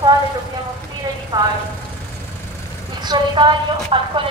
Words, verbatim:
quale dobbiamo offrire i pari. Il solitario al quale